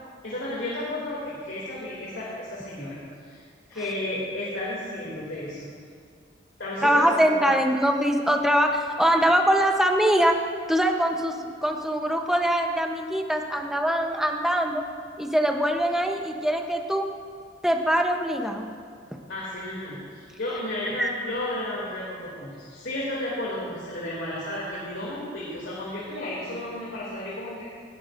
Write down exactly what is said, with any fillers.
Esa bueno, yo te apuesto que, que esa, vi- esa, esa señora que está diciéndote eso, estaba Trabaja sentada en un office o, traba, o andaba con las amigas, tú sabes, con, sus, con su grupo de, de amiguitas, andaban andando y se devuelven ahí y quieren que tú te pares obligado. Así mismo. Yo, mira, yo, yo no estoy de acuerdo con eso. Sí estoy de acuerdo con que se le dé embarazada, que no, y que, o sea, cuando yo fui ahí, no solo me embarazada, yo como que